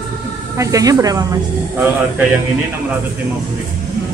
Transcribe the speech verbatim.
Harganya berapa Mas? Kalau harga yang ini enam ratus lima puluh ribu.